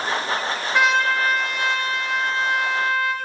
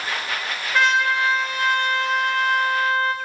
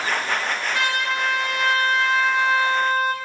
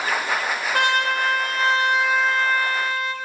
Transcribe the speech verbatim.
(no speech)